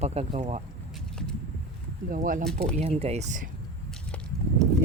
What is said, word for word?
pagkagawa. Gawa lang po yan guys.